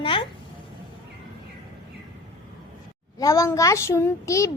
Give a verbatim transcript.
ಲವಂಗ, ಶುಂಠಿ,